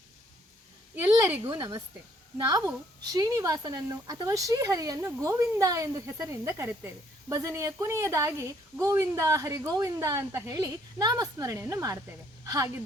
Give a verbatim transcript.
ಎಲ್ಲರಿಗೂ ನಮಸ್ತೆ. ನಾವು ಶ್ರೀನಿವಾಸನನ್ನು ಅಥವಾ ಶ್ರೀಹರಿಯನ್ನು ಗೋವಿಂದ ಎಂದು ಹೆಸರಿನಿಂದ ಕರೆತೇವೆ. ಭಜನೆಯ ಕೊನೆಯದಾಗಿ ಗೋವಿಂದ ಹರಿ ಗೋವಿಂದ ಅಂತ ಹೇಳಿ ನಾಮಸ್ಮರಣೆಯನ್ನು ಮಾಡ್ತೇವೆ. ಹಾಗಿದ್ದ